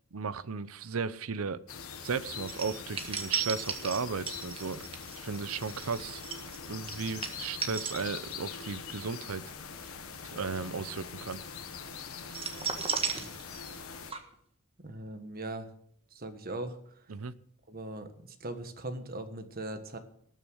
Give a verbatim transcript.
machen sehr viele Selbstmord, auch durch diesen Stress auf der Arbeit. Also ich finde es schon krass, wie Stress äh, auf die Gesundheit ähm, auswirken kann. Ähm, ja, sage ich auch. Mhm. Aber ich glaube, es kommt auch mit der Zeit.